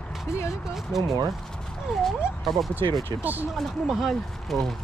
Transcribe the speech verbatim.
Dali, ano to? No more. Aww. How about potato chips? Tapos ng anak mo mahal. Oh.